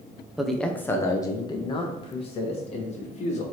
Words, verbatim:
But the exile agent did not persist in his refusal.